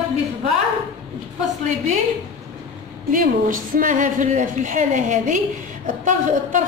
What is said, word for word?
لي خضار تفصلي به ليمون. سماها في الحاله هذه الطرف الطرف